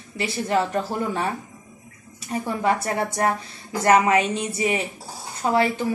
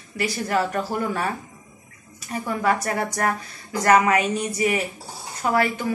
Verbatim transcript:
দেশে যাওয়াটা হলো না। এখন বাচ্চা কাচ্চা, জামাই, নিজে সবাই তো